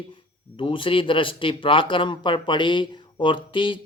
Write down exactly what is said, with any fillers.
दूसरी दृष्टि पराक्रम पर पड़ी और ती